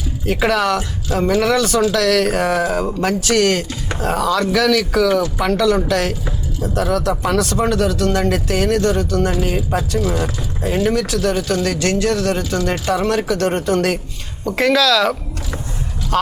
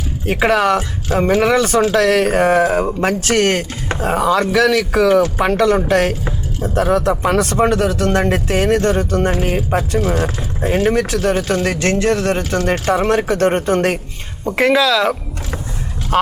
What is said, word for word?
ఇక్కడ మినరల్స్ ఉంటాయి, మంచి ఆర్గానిక్ పంటలు ఉంటాయి. తర్వాత పనసపండు దొరుకుతుందండి, తేనె దొరుకుతుందండి, పచ్చి ఎండుమిర్చి దొరుకుతుంది, జింజర్ దొరుకుతుంది, టర్మరిక్ దొరుకుతుంది. ముఖ్యంగా